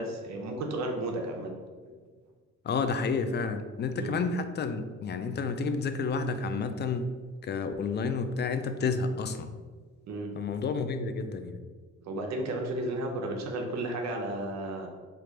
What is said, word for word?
بس ممكن تغير مودك عامة. اه ده حقيقي فعلا، ان انت كمان حتى ال- يعني انت لما تيجي بتذاكر لوحدك عامة كاونلاين وبتاع انت بتزهق اصلا. مم. الموضوع ممل جدا يعني. وبعدين كمان فكرة ان احنا كنا بنشغل كل حاجة على